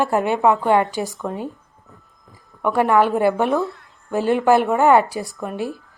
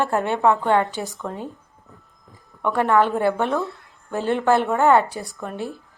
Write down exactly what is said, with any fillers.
కరివేపాకు యాడ్ చేసుకొని ఒక నాలుగు రెబ్బలు వెల్లుల్లిపాయలు కూడా యాడ్ చేసుకోండి.